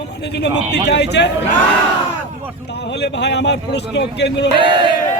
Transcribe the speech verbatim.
মুক্তি চাইছে তাহলে ভাই আমার প্রশ্ন কেন্দ্র